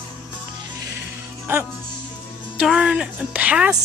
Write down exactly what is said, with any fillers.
Oh, darn, pass